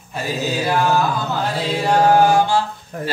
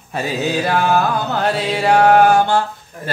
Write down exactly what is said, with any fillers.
Hare Ram Hare Ram